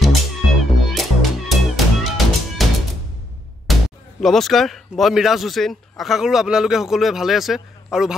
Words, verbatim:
নমস্কাৰ, মই মিৰাজ হুছেইন। আশা কৰোঁ আপোনালোকে সকলোৱে ভালে আছে আৰু